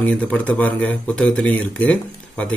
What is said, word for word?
இந்த படத்தை பாருங்க, புத்தகத்திலையும் இருக்கு.